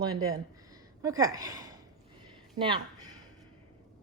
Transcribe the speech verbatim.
blend in. Okay, now